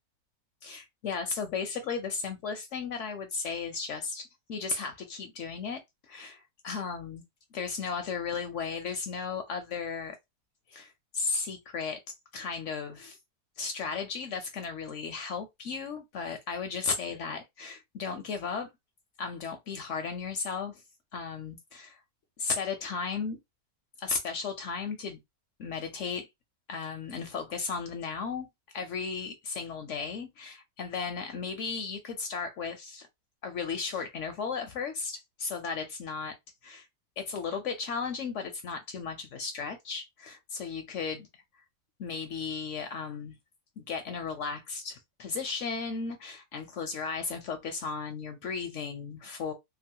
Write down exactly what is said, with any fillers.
Yeah, so basically the simplest thing that I would say is just you just have to keep doing it. Um, there's no other really way. There's no other secret kind of strategy that's going to really help you. But I would just say that don't give up. Um, don't be hard on yourself. Um, set a time, a special time to meditate um, and focus on the now every single day. And then maybe you could start with a really short interval at first so that it's not, it's a little bit challenging, but it's not too much of a stretch. So you could maybe um, get in a relaxed position and close your eyes and focus on your breathing for